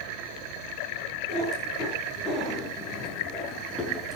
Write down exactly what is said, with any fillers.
(no speech)